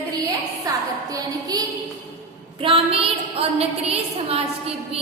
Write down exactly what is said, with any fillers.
सक्रिय सातत्य, यानी कि ग्रामीण और नगरीय समाज के बीच